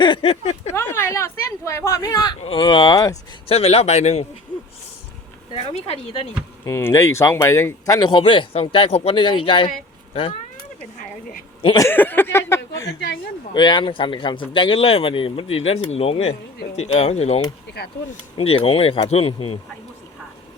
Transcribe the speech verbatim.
ร้องอะไรแล้วเส้นถวยพร้อมนี่เนาะเออเส้นไปแล้วใบหนึ่งแต่แล้วก็มีคดีตัวนี้อืมยังอีกสองใบยังท่านเดี๋ยวครบเลยต้องใจครบกันนี่ยังอีกใจนะเป็นหายเอาสิใจถวยก็เป็นใจเงินบอกเอ้ยอันขันขันสนใจเงินเลยวันนี้มันดีเรื่องสินหลงเนี่ยเออมันสิหลงขาดทุนมันดีของมันขาดทุน